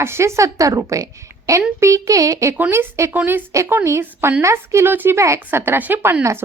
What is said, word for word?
पाचशे सत्तर रुपये. एन पी के एकोणीस एकोणीस एकोणीस पन्नास किलोची बॅग सतराशे पन्नास